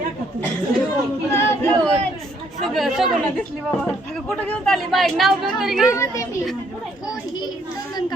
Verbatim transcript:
सगळं सगळं दिसली बाबा कुठं घेऊन आली बाईक नाव घेऊन तरी